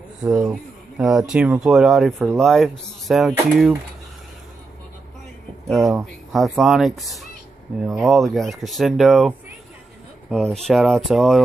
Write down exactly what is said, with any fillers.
So, uh, Team Employed Audio for Life, Soundcube, uh, Hyphonics, you know, all the guys, Crescendo. Uh, shout out to all